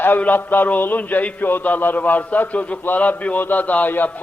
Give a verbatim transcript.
Evlatları olunca iki odaları varsa çocuklara bir oda daha yapmak